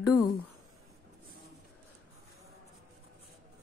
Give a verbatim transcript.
do